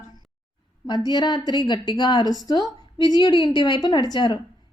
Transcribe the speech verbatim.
మధ్యరాత్రి గట్టిగా అరుస్తూ విజయుడి ఇంటి వైపు నడిచారు.